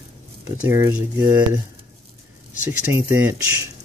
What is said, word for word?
but there's a good sixteenth inch